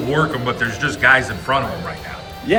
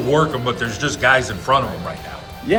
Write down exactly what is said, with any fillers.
work them, but there's just guys in front of them right now.